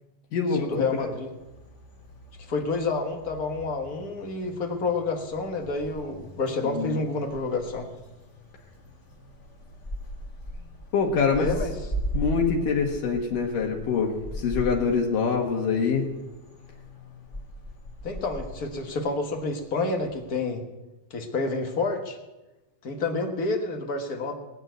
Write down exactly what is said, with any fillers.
Que Em cima do Real loucura. Madrid. Acho que foi dois a um, tava um a um e foi pra prorrogação, né? Daí o Barcelona fez um gol na prorrogação. Pô, cara, É, mas mas muito interessante, né, velho? Pô, esses jogadores novos aí. então, você você falou sobre a Espanha, né? Que tem que a Espanha vem forte. Tem também o Pedro, né, do Barcelona.